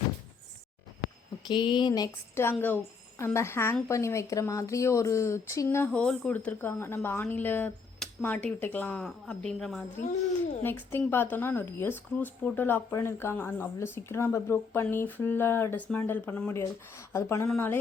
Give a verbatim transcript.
Okay, next அங்கே நம்ம hang பண்ணி வைக்கிற மாதிரி ஒரு சின்ன ஹோல் கொடுத்துருக்காங்க, நம்ம ஆணியில் மாட்டி விட்டுக்கலாம் அப்படின்ற மாதிரி. நெக்ஸ்ட் திங் பார்த்தோன்னா நிறைய ஸ்க்ரூஸ் போட்டு லாக் பண்ணியிருக்காங்க. அது அவ்வளோ சீக்கிரம் நம்ம ப்ரோக் பண்ணி ஃபுல்லாக டிஸ்மேண்டில் பண்ண முடியாது. அது பண்ணணுன்னாலே